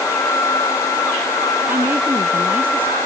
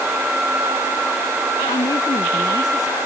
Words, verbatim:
I'm making the nicest